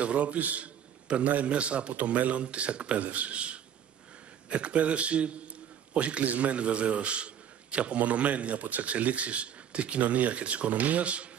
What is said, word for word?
Ευρώπης περνάει μέσα από το μέλλον της εκπαίδευσης. Εκπαίδευση όχι κλεισμένη βεβαίως και απομονωμένη από τις εξελίξεις της κοινωνίας και της οικονομίας,